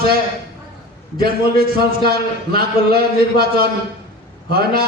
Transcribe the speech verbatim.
যে মৌলিক সংস্কার না করলে নির্বাচন হয় না।